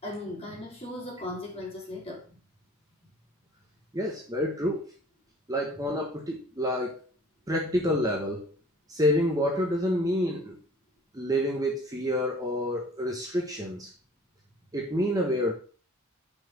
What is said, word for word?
I mean, kind of shows the consequences later. Yes, very true. Like on a pretty like practical level, saving water doesn't mean living with fear or restrictions. It mean aware